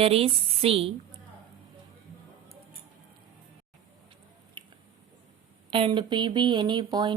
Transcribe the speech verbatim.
There is C. And P be any point